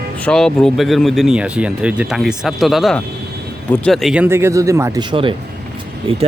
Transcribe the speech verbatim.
সব রোপ ব্যাগের মধ্যে নিয়ে আসি এখান থেকে, যে টাঙ্গির ছাদ তো দাদা বুঝছেন, এখান থেকে যদি মাটি সরে এটা